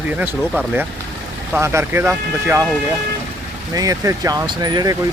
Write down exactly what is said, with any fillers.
ਇਹਨੇ ਸਲੋ ਕਰ ਲਿਆ ਤਾਂ ਕਰਕੇ ਇਹਦਾ ਬਚਾਅ ਹੋ ਗਿਆ। ਨਹੀਂ ਇੱਥੇ ਚਾਂਸ ਨੇ ਜਿਹੜੇ ਕੋਈ